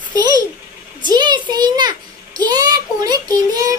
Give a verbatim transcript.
Sei, je sei na, ke kore kinde